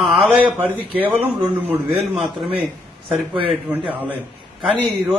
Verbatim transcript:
ఆలయ పరిధి కేవలం రెండు మూడు వేలు మాత్రమే సరిపోయేటువంటి ఆలయం. కానీ ఈ రోజు